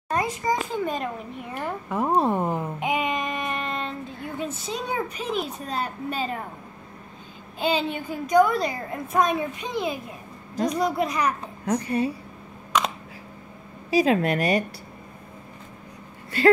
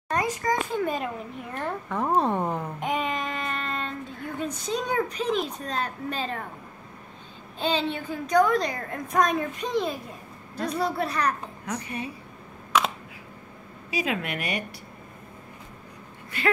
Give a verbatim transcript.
Nice grassy meadow in here. Oh. And you can sing your penny to that meadow. And you can go there and find your penny again. Just look what happens. Okay. Wait a minute.